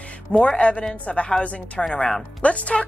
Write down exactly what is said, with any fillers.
More evidence of a housing turnaround. Let's talk